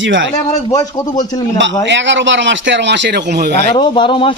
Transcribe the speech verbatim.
জি ভাই। তাহলে এভারেজ বয়স কত বলছিলেন মিনাজ ভাই? এগারো বারো মাস তেরো মাস এরকম হবে ভাই। এগারো বারো মাস